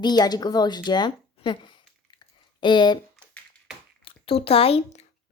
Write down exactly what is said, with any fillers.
wbijać gwoździe. Yy, tutaj